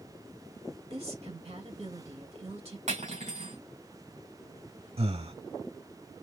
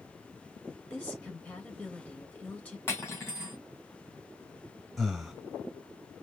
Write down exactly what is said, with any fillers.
This compatibility of ill to... Uh.